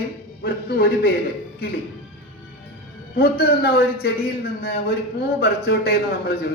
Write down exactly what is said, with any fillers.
ഇവർക്ക് ഒരു പേര് കിളി. പൂത്തു നിന്ന ഒരു ചെടിയിൽ നിന്ന് ഒരു പൂ പറിച്ചോട്ടെ എന്ന് നമ്മൾ ചോദിച്ചു.